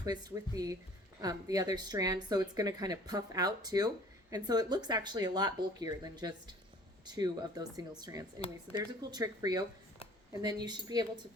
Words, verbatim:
twist with the um, the other strand, so it's going to kind of puff out too. And so it looks actually a lot bulkier than just two of those single strands. Anyway, so there's a cool trick for you. And then you should be able to